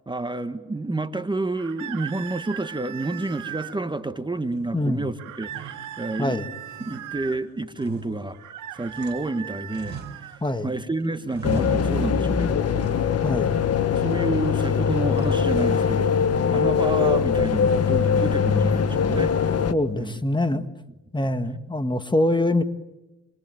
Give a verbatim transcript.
あ全く日本の人たちが日本人が気が付かなかったところにみんなこう目をつけて、うんえーはい、行っていくということが最近は多いみたいで、はいまあ、エスエヌエス なんかもそうなんでしょうけど、はい、そういう先ほどの話じゃないですけど穴場みたいなのが出てくるんじゃないでしょうかね。そうですね、えー、あのそういう意味